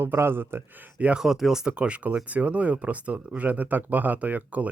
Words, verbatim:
образити. Я Hot Wheels також колекціоную, просто вже не так багато, як колись.